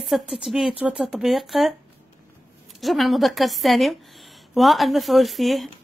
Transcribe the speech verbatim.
التثبيت وتطبيق جمع المذكر السالم والمفعول فيه